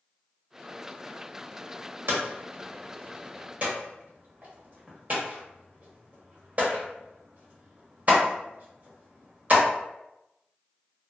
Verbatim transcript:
(no speech)